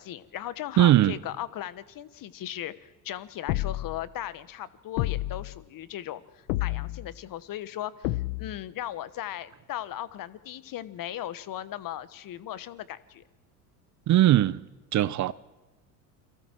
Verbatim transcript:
近，然后正好这个奥克兰的天气其实整体来说和大连差不多，也都属于这种海洋性的气候，所以说嗯，让我在到了奥克兰的第一天没有说那么去陌生的感觉。嗯，真好。